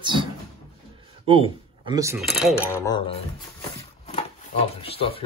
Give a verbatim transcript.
Ooh, I'm missing the pole arm, aren't I? Oh, there's stuff here.